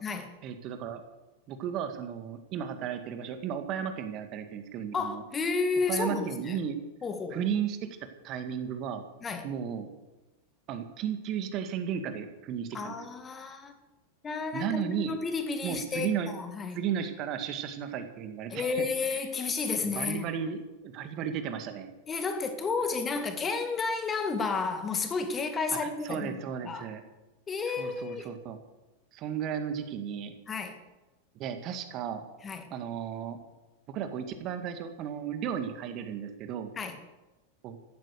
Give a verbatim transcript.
はい。えっと、だから、僕が、その、今働いてる場所、今岡山県で働いてるんですけど、日本あ、の。へえ、そうなんで岡山県すね。にほう赴ほ任してきたタイミングは、う。はい。もう、あの、緊急事態宣言下で赴任してきたんですよ。ああ、いやー、なんなかずっとピのに、リピリしもう次の、てた。はい。次の日から出社しなさいっていうふうに言われて、ええ、厳しいですバリバね。リ、バリバリ出てましたね。えー、だって当時なんか県外ナンバーもすごい警戒されあ、てたじゃないそうです、そうです。ですか。えそうそうえ、そうそう。そんぐらいの時期に、はい。で、確か、あはい。のー僕らこう一番最初、あのー寮に入れるんですけど、はい。こう